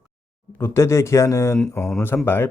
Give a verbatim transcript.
롯데 대 기아는 어 오늘 선발